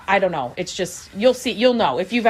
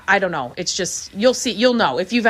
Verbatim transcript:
I don't know. It's just, you'll see, you'll know if you've